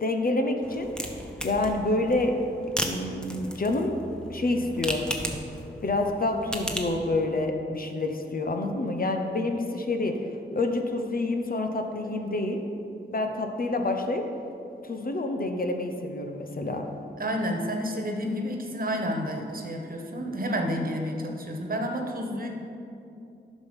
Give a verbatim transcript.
dengelemek için yani böyle canım şey istiyor. Birazcık daha tuzlu böyle bir şeyler istiyor. Anladın mı? Yani benimkisi şey değil. Önce tuzlu yiyeyim sonra tatlı yiyeyim değil. Ben tatlıyla başlayıp tuzluyla onu dengelemeyi seviyorum mesela. Aynen. Sen işte dediğim gibi ikisini aynı anda şey yapıyorsun. Hemen dengelemeye çalışıyorsun. Ben ama tuzluyu